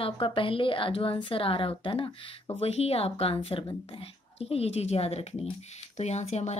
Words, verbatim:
आपका पहले जो आंसर आ रहा होता है ना वही आपका आंसर बनता है। ठीक है, ये चीज़ याद रखनी है। तो यहाँ से हमारा